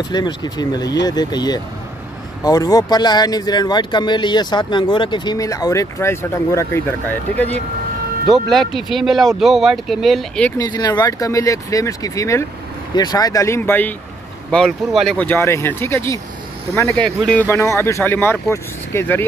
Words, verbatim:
Flame उसकी female है, ये देखे ये। और वो पला है न्यूजीलैंड वाइट का मेल, ये साथ में अंगोरा की फीमेल और एक ट्राई सेट अंगोरा का इधर का है। ठीक है जी, दो ब्लैक की फीमेल और दो वाइट के मेल, एक न्यूजीलैंड वाइट का मेल, एक फ्लेमिश की फीमेल। ये शायद अलीम भाई बावलपुर वाले को जा रहे हैं। ठीक है जी, तो मैंने कहा एक वीडियो बनाऊँ अभी शालीमार कोच के जरिए।